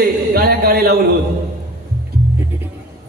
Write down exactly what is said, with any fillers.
काळ्या काळे लावून होत